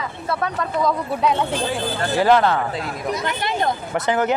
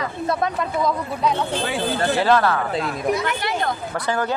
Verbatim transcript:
Cubbon park ಹೋಗೋ ಗುಡ್ಡ ಎಲ್ಲ ಸಿಗುತ್ತೆ. ಎಲ್ಲೋಣ? ಬಸ್ ಸ್ಟ್ಯಾಂಡ್ ಹೋಗಿ